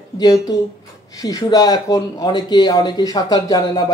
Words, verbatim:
যেহেতু শিশুরা এখন অনেকে অনেকে সাঁতার জানে না।